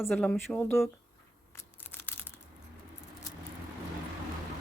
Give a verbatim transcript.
hazırlamış olduk.